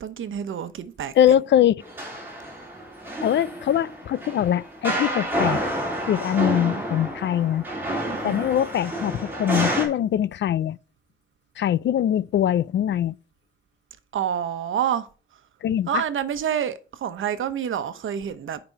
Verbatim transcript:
ต้องกินให้รู้ว่ากินแปลกเออเราเคยแต่ว่าเขาว่าเขาคิดออกแหละไอ้ที่แปลกๆอีกอันหนึงเป็นไข่นะแต่ไม่รู้ว่าแปลกชอบทุกคนไหมที่มันเป็นไข่อ่ะไข่ที่มันมีตัวอยู่ข้างในอ่ะอ๋อเคยเห็นอ๋อปะอันนั้นไม่ใช่ของไทยก็มีเหรอเคยเห็นแบบ